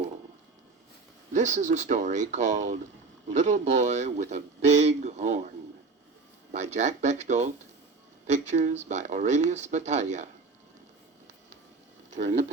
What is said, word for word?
This is a story called Little Boy with a Big Horn by Jack Bechtold, pictures by Aurelius Battaglia. Turn the